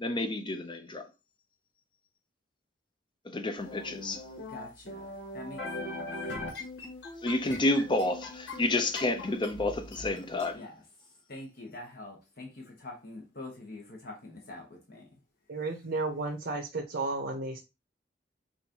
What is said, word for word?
then maybe do the nine drop. But they're different pitches. Gotcha. That makes sense. So you can do both. You just can't do them both at the same time. Yes. Thank you. That helps. Thank you for talking, both of you, for talking this out with me. There is no one size fits all on these